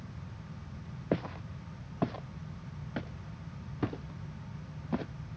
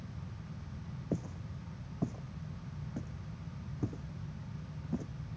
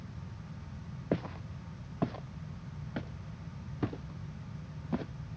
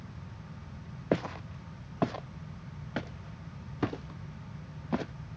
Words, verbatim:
(no speech)